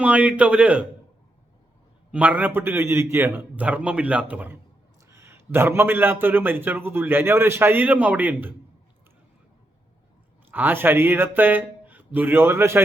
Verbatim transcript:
മായിട്ടവർ മരണപ്പെട്ട് കഴിഞ്ഞിരിക്കുകയാണ്. ധർമ്മമില്ലാത്തവർ ധർമ്മമില്ലാത്തവർ മരിച്ചവർക്ക് തുല്യ. ഇനി അവരുടെ ശരീരം അവിടെയുണ്ട്. ആ ശരീരത്തെ ദുര്യോധന